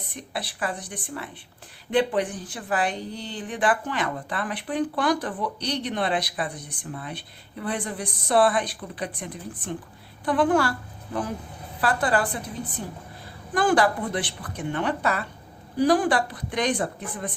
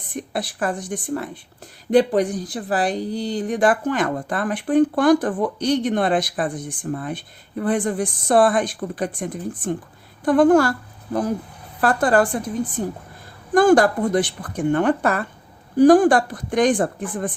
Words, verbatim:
as casas decimais. Depois a gente vai lidar com ela, tá? Mas por enquanto eu vou ignorar as casas decimais e vou resolver só a raiz cúbica de cento e vinte e cinco. Então vamos lá, vamos fatorar o cento e vinte e cinco. Não dá por dois porque não é par, não dá por três, ó, porque se você